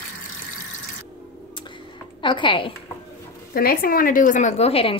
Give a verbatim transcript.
Okay, the next thing I want to do is I'm going to go ahead and